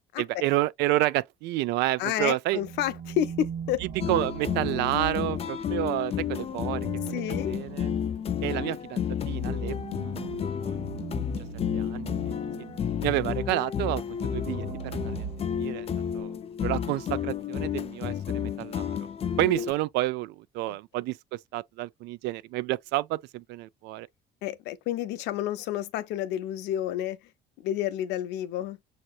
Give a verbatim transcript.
Ah, E beh, beh. ero ero ragazzino eh, Ah, proprio ecco, sai infatti. tipico metallaro, proprio sai con le bone che cantano Sì. bene. E la mia fidanzatina all'epoca, avevo diciassette anni, sedici, mi aveva regalato appunto due biglietti per andarli a sentire. È stato proprio la consacrazione del mio essere metallaro. Poi mi sono un po' evoluto, un po' discostato da alcuni generi, ma i Black Sabbath sempre nel cuore. Eh, beh, quindi diciamo non sono stati una delusione vederli dal vivo.